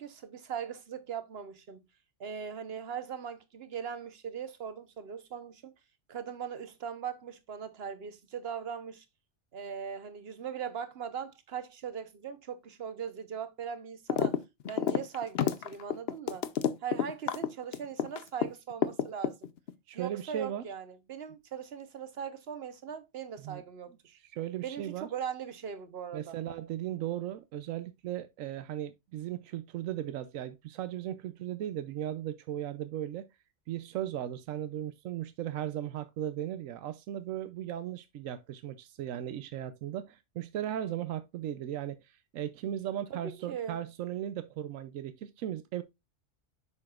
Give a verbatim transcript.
bir saygısızlık yapmamışım. Ee, hani her zamanki gibi gelen müşteriye sordum soruları sormuşum. Kadın bana üstten bakmış, bana terbiyesizce davranmış. Ee, hani yüzüme bile bakmadan kaç kişi olacaksın diyorum. Çok kişi olacağız diye cevap veren bir insana ben niye saygı göstereyim, anladın mı? Her herkesin çalışan insana saygısı olması lazım. Şöyle bir Yoksa şey yok var. yani. Benim çalışan insana saygısı olmayan insana benim de saygım yoktur. Şöyle bir Benim şey için çok var. önemli bir şey bu bu arada. Mesela dediğin doğru. Özellikle e, hani bizim kültürde de biraz, yani sadece bizim kültürde değil de dünyada da çoğu yerde böyle bir söz vardır. Sen de duymuşsun. Müşteri her zaman haklıdır denir ya. Aslında böyle bu yanlış bir yaklaşım açısı yani iş hayatında. Müşteri her zaman haklı değildir. Yani e, kimi zaman Tabii perso ki. personelini de koruman gerekir. Kimi